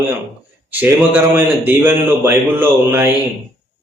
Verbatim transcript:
క్షేమకరమైన దీవెనలు బైబిల్లో ఉన్నాయి.